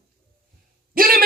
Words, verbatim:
Dili